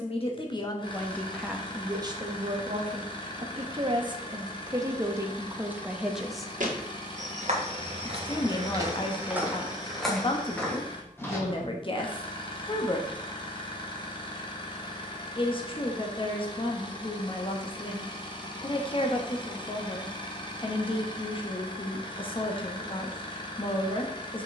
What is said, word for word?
Immediately beyond the winding path in which they were walking, a picturesque and pretty building enclosed by hedges. Extremely annoyed, I rolled up and bumped into, you'll never guess, Herbert. It is true that there is one to whom my love is linked, but I care but little for her, and indeed usually lead a solitary life. Moreover, his